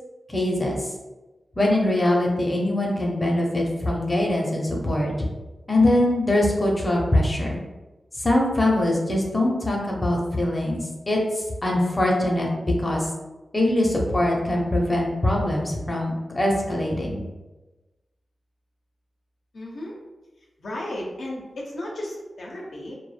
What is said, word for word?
cases, when in reality, anyone can benefit from guidance and support. And then there's cultural pressure. Some families just don't talk about feelings. It's unfortunate because early support can prevent problems from escalating. Mm-hmm. Right. And it's not just therapy.